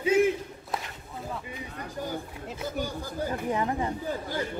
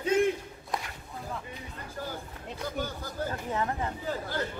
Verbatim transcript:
Hepsi hepsi çok iyi ama da.